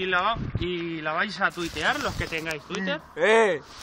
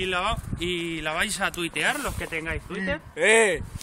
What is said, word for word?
¿Y la, y la vais a tuitear los que tengáis Twitter? ¡Eh!